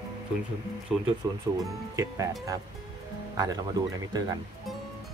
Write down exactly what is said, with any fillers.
ศูนย์จุดศูนย์ศูนย์เจ็ดแปดครับอ่าเดี๋ยวเรามาดูในมิเตอร์กัน